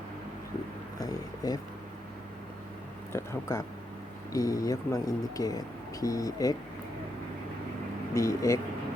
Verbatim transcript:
i f จะเท่ากับ e ยกกำลังอินทิเกรต px dx